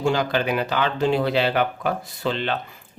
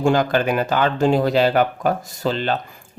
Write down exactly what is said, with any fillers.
गुना कर देना, तो आठ दूनी हो जाएगा आपका सोलह।